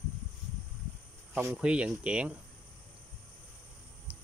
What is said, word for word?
Không khí vận chuyển.